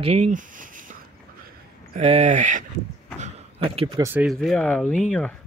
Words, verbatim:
Again, é, aqui para vocês verem a linha, ó.